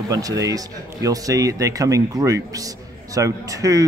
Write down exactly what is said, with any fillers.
A bunch of these, you'll see they come in groups. So two